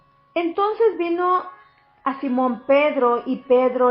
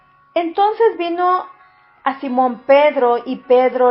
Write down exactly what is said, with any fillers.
Entonces vino a Simón Pedro y Pedro